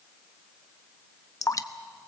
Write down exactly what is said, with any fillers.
(no speech)